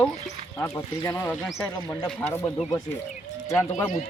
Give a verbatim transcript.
આ ભત્રીજાનો લગ્ન છે એટલે મંડપ સારો બધું પછી ત્યાં તો કોઈ